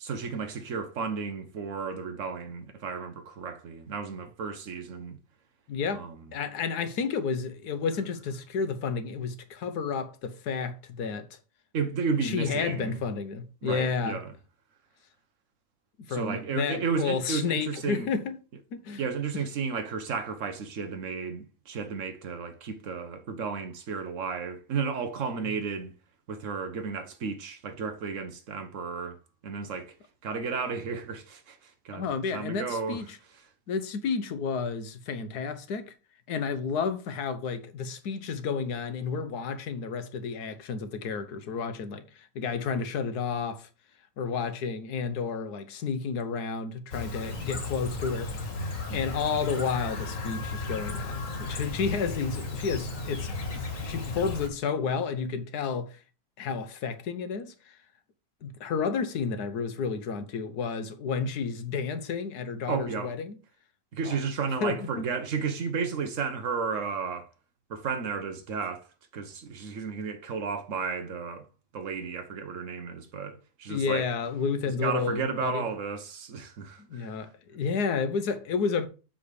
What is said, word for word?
so she can like secure funding for the rebellion, if I remember correctly. And that was in the first season. Yeah, um, and I think it was it wasn't just to secure the funding; it was to cover up the fact that it, it would be she missing. had been funding them. Right, yeah. yeah. So like it, it, it was it was interesting. Yeah, it was interesting seeing like her sacrifices she had to made she had to make to like keep the rebellion spirit alive, and then it all culminated with her giving that speech like directly against the Emperor, and then it's like, gotta get out of here. gotta, oh yeah, and that go. speech, that speech was fantastic, and I love how like the speech is going on, and we're watching the rest of the actions of the characters. We're watching like the guy trying to shut it off. We're watching Andor like sneaking around, trying to get close to her, and all the while the speech is going on. She, she has these. She has it's. She performs it so well, and you can tell how affecting it is. Her other scene that I was really drawn to was when she's dancing at her daughter's oh, yeah. wedding, because she's just trying to like forget. She because she basically sent her uh, her friend there to his death because she's going to get killed off by the. The lady, I forget what her name is, but she's just yeah, like, Luthen's gotta forget about all this. yeah, yeah, it was a, it was a